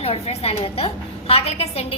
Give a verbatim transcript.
ನೋಡಿ ಫ್ರೆಂಡ್ಸ್, ನಾನು ಇವತ್ತು ಹಾಗಲಕಾಯಿ ಸಂಡಿ